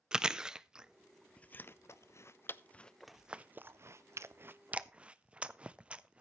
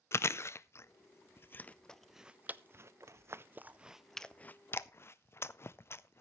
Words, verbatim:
(no speech)